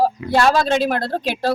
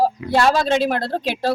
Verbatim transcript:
ಯಾವಾಗ ರೆಡಿ ಮಾಡಿದ್ರು ಕೆಟ್ಟೋಗ್